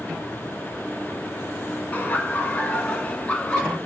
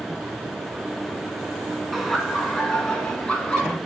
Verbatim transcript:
(no speech)